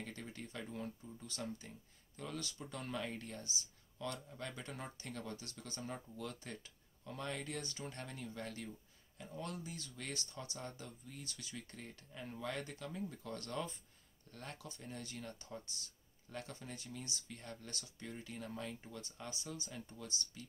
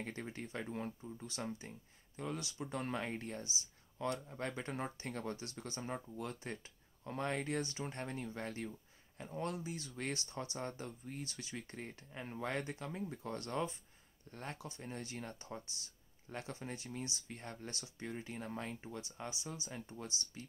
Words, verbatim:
negativity if I do want to do something. They'll always put down my ideas, or I better not think about this because I'm not worth it, or my ideas don't have any value. And all these waste thoughts are the weeds which we create. And why are they coming? Because of lack of energy in our thoughts. Lack of energy means we have less of purity in our mind towards ourselves and towards people.